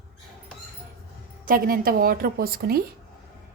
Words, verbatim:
తగినంత వాటర్ పోసుకుని